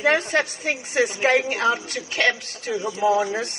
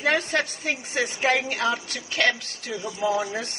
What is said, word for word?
No such things as going out to camps to Hermanus